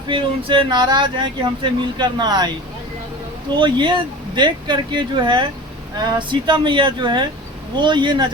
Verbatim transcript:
फिर उनसे नाराज हैं कि हमसे मिलकर ना आई। तो ये देख करके जो है सीता मैया जो है वो ये नज़ारा